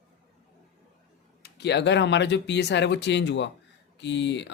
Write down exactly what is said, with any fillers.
कि अगर हमारा जो पी एस आर है वो चेंज हुआ कि